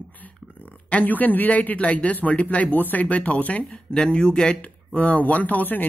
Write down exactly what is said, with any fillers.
and you can rewrite it like this: multiply both sides by one thousand, then you get uh, one thousand